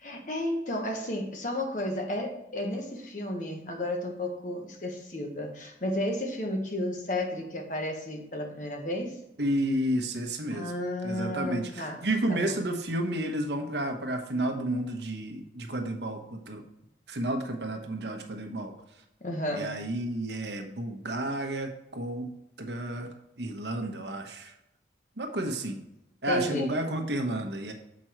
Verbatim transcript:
É, então, assim, só uma coisa, é, é nesse filme, agora eu tô um pouco esquecida, mas é esse filme que o Cedric aparece pela primeira vez? Isso, esse mesmo. Ah, Exatamente. Porque tá, no tá começo bom. do filme eles vão para para a final do mundo de, de quadribol, outro- final do Campeonato Mundial de Quadribol. E Aham. aí é Bulgária contra Irlanda, eu acho. Uma coisa assim. É, acho que é Bulgária Entendi. contra Irlanda. E